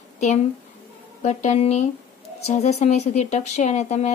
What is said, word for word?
તેમ બટનની ઝાઝા સમય સુધી ટકશે અને તમે